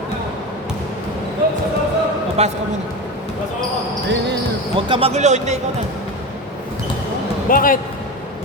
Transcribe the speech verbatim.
Papasok ka muna. Pasok ako. Huwag ka magulo, hindi ikaw na. Bakit?